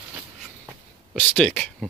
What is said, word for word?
a stick.